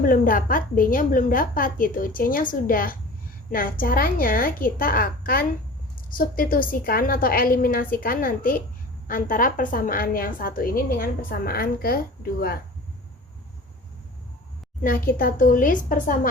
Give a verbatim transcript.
belum dapat, B-nya belum dapat gitu, C-nya sudah. Nah, caranya kita akan substitusikan atau eliminasikan nanti antara persamaan yang satu ini dengan persamaan kedua. Nah, kita tulis persamaan